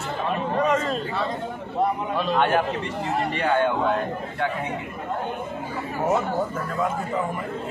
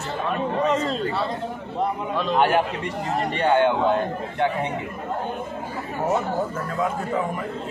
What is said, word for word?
आज आपके बीच news India आया हुआ है, क्या कहेंगे? बहुत बहुत धन्यवाद देता हूँ मैं